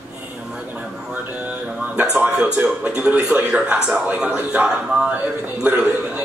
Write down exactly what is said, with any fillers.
Am I gonna have a heart attack? Am I That's how I feel too. Like you literally feel like you're gonna pass out, like and like die. Everything. Literally.